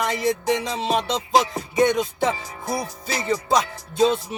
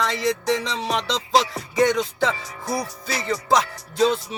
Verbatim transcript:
Higher than a motherfucker, ghetto style, who figure, pa, Dios